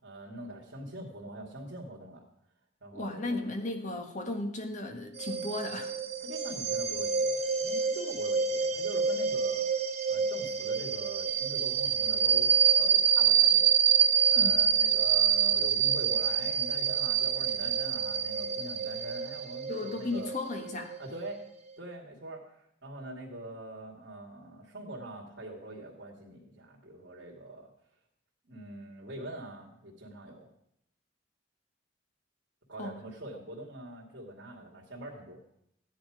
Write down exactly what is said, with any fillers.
呃，弄点相亲活动，还有相亲活动吧。然后哇，那你们那个活动真的挺多的。它就像以前的国有企业，因为它就是国有企业，它就是跟那个呃政府的这个行事作风什么的都呃差不太多。嗯，那个有工会过来，哎，你单身啊，小伙你单身啊，那个姑娘你单身，哎，我们就都给你撮合一下啊，对对，没错。然后呢，那个嗯，生活上他有时候也关心你一下，比如说这个嗯慰问啊，也经常有，搞点什么摄影活动啊，这个那个的，反正下班挺多。